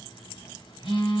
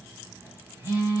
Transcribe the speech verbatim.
(no speech)